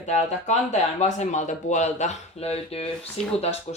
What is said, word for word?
Täältä kantajan vasemmalta puolelta löytyy sivutaskusta